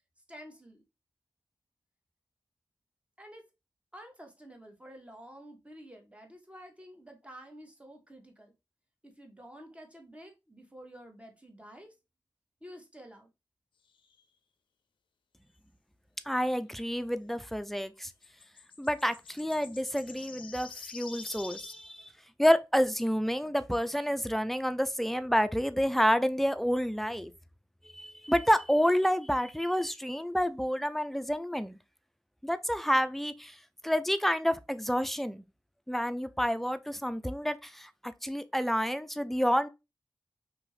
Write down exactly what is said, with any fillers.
stands l- and it's unsustainable for a long period. That is why I think the time is so critical. If you don't catch a break before your battery dies, you still out. I agree with the physics, but actually, I disagree with the fuel source. You're assuming the person is running on the same battery they had in their old life. But the old life battery was drained by boredom and resentment. That's a heavy, sludgy kind of exhaustion. When you pivot to something that actually aligns with your